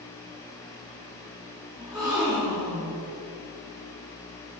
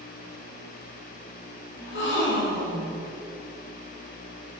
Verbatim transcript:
(no speech)